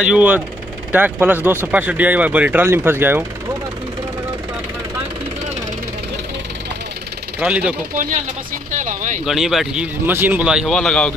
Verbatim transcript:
जो टैक प्लस दो सौ पैंसठ डी आई वाई बड़ी ट्राली में फंस गया हूँ। ट्राली देखो घनी बैठ गई, मशीन बुलाई हवा लगाओगे।